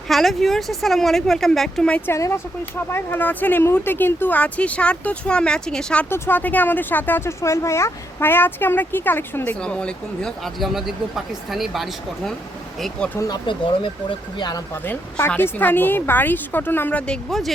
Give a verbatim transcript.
Hello viewers, আসসালামু আলাইকুম, welcome back to my channel. আশা করি সবাই ভালো আছেন। এই মুহূর্তে কিন্তু আছি সার্থ ছোঁয়া ম্যাচিংয়ে। সার্থ ছোঁয়া থেকে আমাদের সাথে আছে সোহেল ভাইয়া। ভাইয়া আজকে আমরা কি কালেকশন দেখব? আসসালামু আলাইকুম ভিউয়ার্স, আজকে আমরা দেখব পাকিস্তানি বারিশ কটন। এই কটন আপনি গরমে পরে খুবই আরাম পাবেন। পাকিস্তানি বারিশ কটন আমরা দেখব, যে